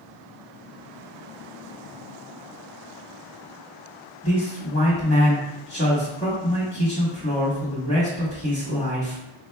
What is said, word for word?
This white man shall scrub my kitchen floor for the rest of his life.